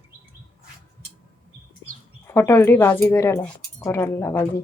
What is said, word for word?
পটলটি ভাজি করে লাও, করল্লা ভাজি।